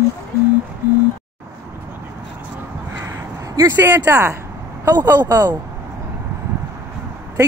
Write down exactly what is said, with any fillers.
You're Santa. Ho, ho, ho.